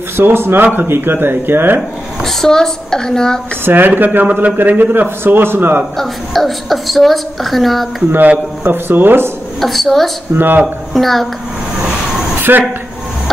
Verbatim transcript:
अफसोसनाक हकीकत है। क्या है? अफसोसनाक। सैड का क्या मतलब करेंगे तो अफसोसनाक। अफसोसनाक नाक। अफसोस अफसोस नाक नाक। फैक्ट